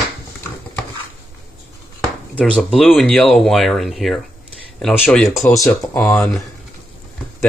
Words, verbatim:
there's a blue and yellow wire in here, and I'll show you a close-up on